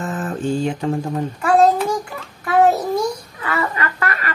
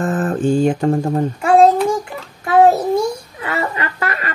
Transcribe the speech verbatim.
Oh, iya teman-teman. Kalau ini kalau ini uh, apa